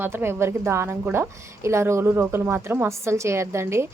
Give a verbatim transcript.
మాత్రం ఎవరికి దానం కూడా ఇలా రోలు రోకలు మాత్రం అస్సలు చేయొద్దండి.